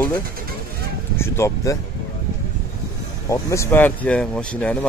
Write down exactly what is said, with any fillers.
oldu. Shu topda oltmish partiya mashinani